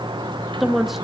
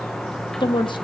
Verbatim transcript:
Come on.